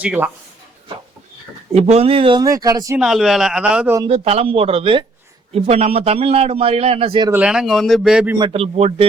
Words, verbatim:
வச்சுக்கலாம். இப்போ வந்து இது வந்து கடைசி நாள் வேலை, அதாவது வந்து தளம் போடுறது. இப்போ நம்ம தமிழ்நாடு மாதிரிலாம் என்ன செய்யறது இல்லை, ஏன்னா இங்கே வந்து பேபி மெட்டல் போட்டு